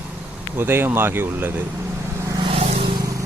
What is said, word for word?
உதயமாகி உள்ளது.